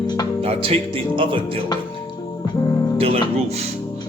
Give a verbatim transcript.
Now take the other Dylan, Dylan Roof,